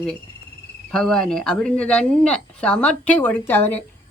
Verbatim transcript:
ഭഗവാന് അവിടുന്ന് തന്നെ സമർത്ഥി കൊടുത്ത് അവർ